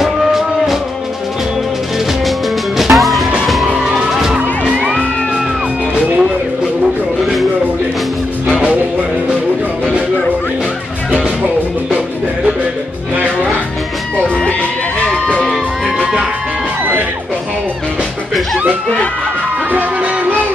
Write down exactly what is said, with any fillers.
Fisherman break.